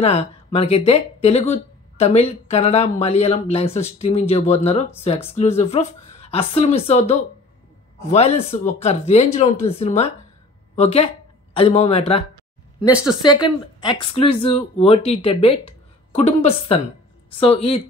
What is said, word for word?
మనకైతే Telugu, Tamil, Kannada, Malayalam language streaming చేయబోతున్నారు. So exclusive proof, అస్సలు మిస్ అవ్వద్దు. వైలెన్స్ ఒక రేంజ్లో ఉంటుంది సినిమా. ఓకే, అది మా మ్యాటరా. Next second exclusive OTT update, కుటుంబస్థన్. So ఈ